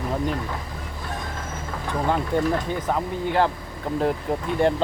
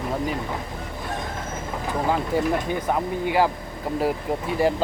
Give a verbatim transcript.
นิ่มช่วงล่างเต็มนาทีสามวีครับกำเนิดเกิดที่แดน